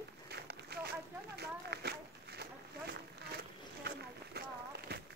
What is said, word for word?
So I've done a lot of, I've, I've done this house before myself,